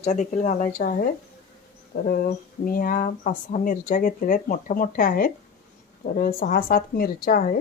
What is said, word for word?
मिरच्या देखील घालायच्या आहेत. तर मी ह्या पाच सहा मिरच्या घेतलेल्या आहेत, मोठ्या मोठ्या आहेत. तर सहा सात मिरच्या आहेत.